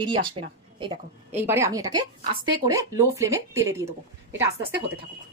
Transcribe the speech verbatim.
বেরিয়ে আসবে না। এই দেখো, এইবারে আমি এটাকে আস্তে করে লো ফ্লেমে তেলে দিয়ে দেবো। এটা আস্তে আস্তে হতে থাকুক।